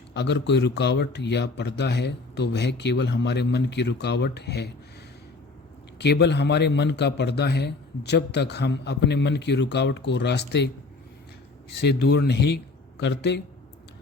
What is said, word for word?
अगर कोई रुकावट या पर्दा है तो वह केवल हमारे मन की रुकावट है, केवल हमारे मन का पर्दा है। जब तक हम अपने मन की रुकावट को रास्ते से दूर नहीं करते